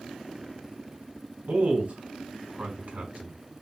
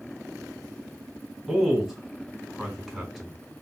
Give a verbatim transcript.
Hold, cried the captain.